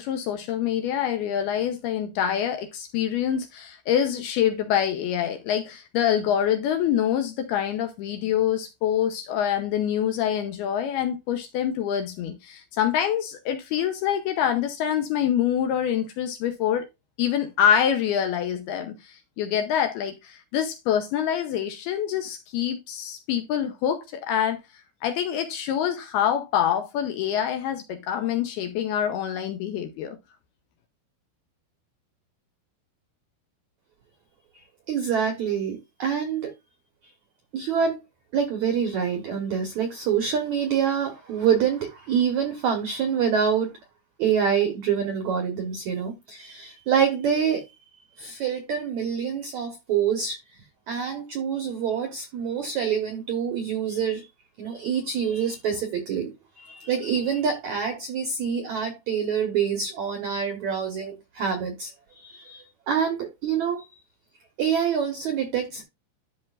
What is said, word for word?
through social media, I realized the entire experience is shaped by A I. Like the algorithm knows the kind of videos, posts, or and the news I enjoy and push them towards me. Sometimes it feels like it understands my mood or interest before even I realize them. You get that? Like this personalization just keeps people hooked, and I think it shows how powerful A I has become in shaping our online behavior. Exactly. And you are like very right on this. Like social media wouldn't even function without A I driven algorithms, you know. Like they filter millions of posts and choose what's most relevant to user, you know, each user specifically. Like even the ads we see are tailored based on our browsing habits. And you know, A I also detects